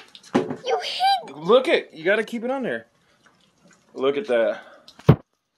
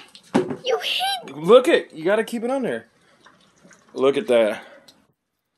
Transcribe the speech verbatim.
You hid. Look it. You gotta keep it on there. Look at that.